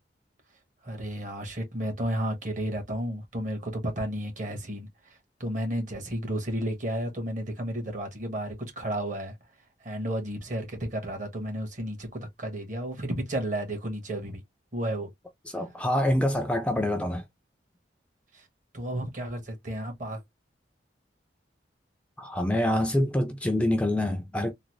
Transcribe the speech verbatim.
अरे यार शिट, मैं तो यहाँ अकेले ही रहता हूँ तो मेरे को तो पता नहीं है क्या है सीन। तो मैंने जैसे ही ग्रोसरी लेके आया तो मैंने देखा मेरे दरवाजे के बाहर कुछ खड़ा हुआ है। एंड वो अजीब से हरकतें कर रहा था तो मैंने उसे नीचे को धक्का दे दिया, वो फिर भी चल रहा है, देखो नीचे अभी भी वो है वो। सब हाँ, इनका सर काटना पड़ेगा तुम्हें। तो अब हम क्या कर सकते हैं, आप आ। हमें यहाँ से बस जल्दी निकलना है। अरे